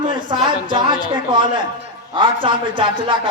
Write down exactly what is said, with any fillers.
साहब जांच के कॉल है आठ साल में जांचला